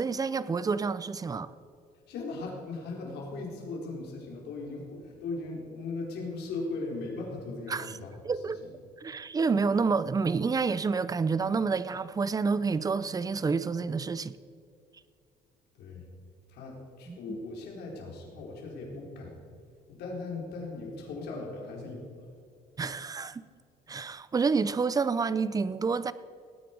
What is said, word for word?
那你现在应该不会做这样的事情了。现在哪哪哪会做这种事情了？都已经都已经那个进入社会了，也没办法做这些违法的事情。因为没有那么，嗯应该也是没有感觉到那么的压迫，现在都可以做随心所欲做自己的事情。对他，我我现在讲实话，我确实也不敢，但但但有抽象的人还是有。我觉得你抽象的话，你顶多在